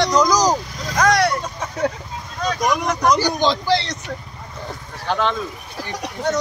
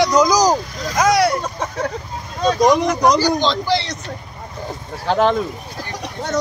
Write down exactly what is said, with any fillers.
ধলু এই ধলু ধলু সাদা আলু